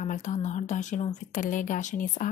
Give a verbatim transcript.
عملتها النهاردة هشيلهم في التلاجة عشان يسقعوا.